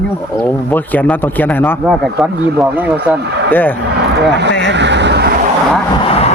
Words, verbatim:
โอ้บ่เขียนเนาะต้องเขียนให้เนาะว่ากับตอนดีบอกไงว่าซั่นเด้อเออฮะ